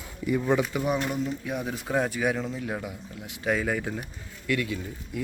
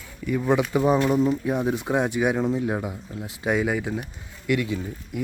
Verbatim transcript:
ഇവിടുത്തെ ഭാഗങ്ങളൊന്നും യാതൊരു സ്ക്രാച്ച് കാര്യങ്ങളൊന്നും ഇല്ലടാ. നല്ല സ്റ്റൈലായിട്ട് തന്നെ ഇരിക്കുന്നുണ്ട്.